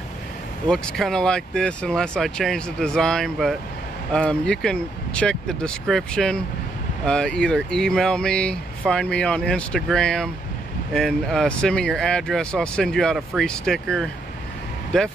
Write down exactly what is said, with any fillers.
It looks kind of like this unless I change the design, but um, you can check the description. Uh, either email me, find me on Instagram, and uh, send me your address. I'll send you out a free sticker.